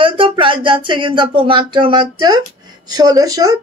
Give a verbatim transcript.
তো প্রাইস যাচ্ছে কিন্তু আপু মাত্র মাত্র ষোলোশো